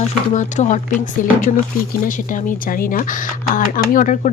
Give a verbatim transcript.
শুধুমাত্র hot pink সেলের জন্য ফ্রি কিনা সেটা আমি জানি না। আর আমি অর্ডার